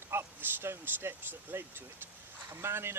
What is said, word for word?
up the stone steps that led to it, a man in